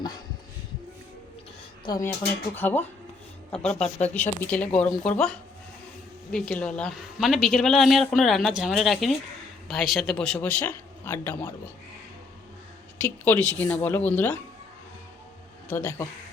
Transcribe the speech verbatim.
না। তো আমি এখন একটু খাবো, তারপর বাদ বাকি সব বিকেলে গরম করব। বিকেলবেলা মানে বিকেলবেলা আমি আর কোনো রান্নার ঝামেলা রাখিনি, ভাইয়ের সাথে বসে বসে আড্ডা মারবো। ঠিক করেছি কি না বলো বন্ধুরা? তো দেখো